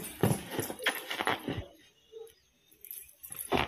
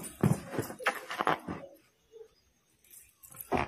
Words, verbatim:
(no speech)